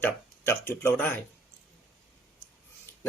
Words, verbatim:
จับจับจุดเราได้